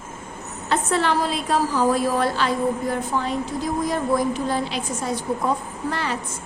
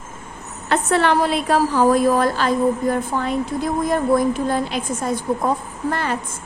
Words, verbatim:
Assalamualaikum, how are you all? I hope you are fine. Today we are going to learn exercise book of maths.